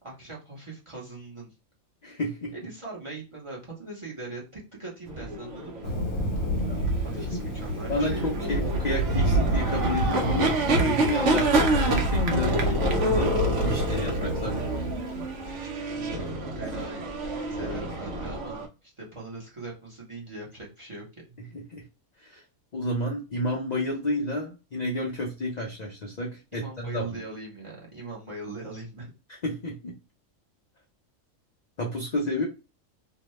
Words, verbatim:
Akşam hafif kazındın. Beni sarmaya gitmez abi. Patatese gider ya. Tık tık atayım dersin, anladın mı? Patates mükemmel. Bana çok şey kıyak değilsin diye kabul ettim. İşte yapraklar. İşte patates kızartması deyince yapacak bir şey yok ya. O zaman İmam Bayıldı'yla İnegöl köfteyi karşılaştırsak. İmam Bayıldı'yı alayım ya. İmam Bayıldı'yı alayım ben. Kapuska sevip